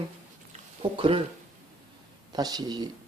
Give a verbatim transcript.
포크를 다시